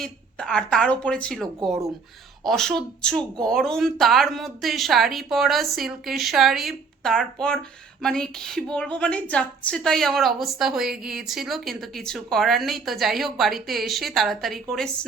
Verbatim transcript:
আর তার উপরে ছিল গরম, অসহ্য গরম, তার মধ্যে শাড়ি পরা, সিল্কের শাড়ি, তারপর মানে কি বলবো, মানে যাচ্ছে তাই আমার অবস্থা হয়ে গিয়েছিল, কিন্তু কিছু করার নেই। তো যাই হোক, বাড়িতে এসে তাড়াতাড়ি করে